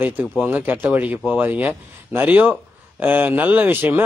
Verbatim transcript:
போங்க, கெட்ட வழிக்கு போவாதீங்க. நிறைய நல்ல விஷயமே